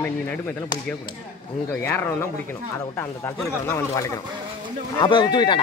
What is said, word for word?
நீ நடுமையெல்லாம் பிடிக்கவே கூடாது. இங்கே ஏறணும் தான் பிடிக்கணும். அதை விட்டு அந்த தளத்தில் இருக்கிறவன் தான் வந்து வளைக்கணும். அப்போ விட்டு விட்டாண்டா.